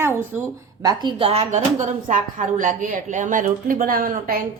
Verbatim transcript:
બનાવું છું, બાકી ગરમ ગરમ શાક સારું લાગે એટલે અમારે રોટલી બનાવવાનો ટાઈમ